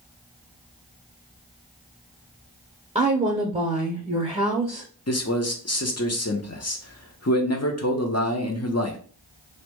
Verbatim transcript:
I want to buy your house. This was Sister Simplice, who had never told a lie in her life.